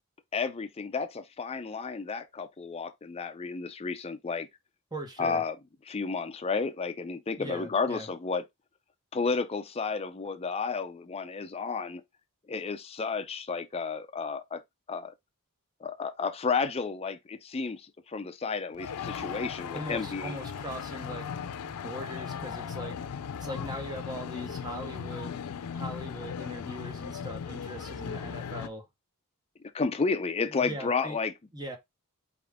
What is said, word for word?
everything. That's a fine line that couple walked in that re- in this recent like For sure. uh, few months, right? Like, I mean, think about it, Yeah, regardless yeah. of what political side of what the aisle one is on, it is such like a a a, a, a a fragile, like it seems from the side at least, situation with him Almost being. almost crossing like borders because it's like it's like now you have all these Hollywood Hollywood interviewers and stuff interested in the N F L. Completely, it's like Yeah, brought they like yeah